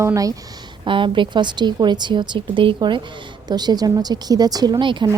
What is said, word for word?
নাই, ব্রেকফাস্টই করেছি হচ্ছে একটু দেরি করে, তো সেজন্য হচ্ছে খিদা ছিল না। এখানে